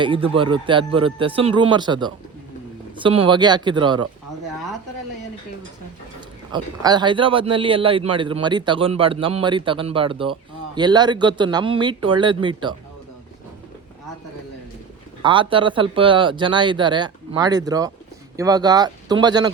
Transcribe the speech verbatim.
ಇದು ಬರುತ್ತೆ ಅದು ಬರುತ್ತೆ ಸುಮ್ ರೂಮರ್ಸ್ ಅದು ಸುಮ್ಮ ಹೊಗೆ ಹಾಕಿದ್ರು ಅವರು. ಹೈದ್ರಾಬಾದ್ನಲ್ಲಿ ಎಲ್ಲ ಇದು ಮಾಡಿದ್ರು, ಮರಿ ತಗೊನ್ಬಾರ್ದು, ನಮ್ಮ ಮರಿ ತಗೊನ್ಬಾರ್ದು. ಎಲ್ಲರಿಗೂ ಗೊತ್ತು ನಮ್ಮ ಮೀಟ್ ಒಳ್ಳೇದು ಮೀಟು. ಆ ಥರ ಸ್ವಲ್ಪ ಜನ ಇದ್ದಾರೆ ಮಾಡಿದ್ರು. ಇವಾಗ ತುಂಬ ಜನ